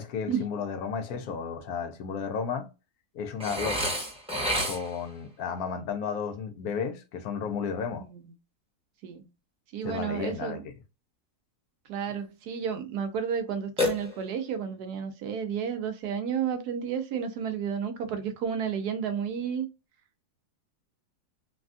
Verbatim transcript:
que el símbolo de Roma es eso, o sea, el símbolo de Roma es una gloria con, amamantando a dos bebés que son Rómulo y Remo. Sí, sí, bueno, es eso. De que... Claro, sí, yo me acuerdo de cuando estaba en el colegio, cuando tenía, no sé, diez, doce años, aprendí eso y no se me olvidó nunca porque es como una leyenda muy,